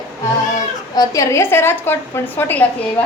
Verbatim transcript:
અત્યારે રહેશે રાજકોટ પણ ચોટીલાથી આવ્યા